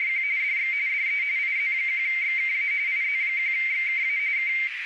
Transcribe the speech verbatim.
(no speech)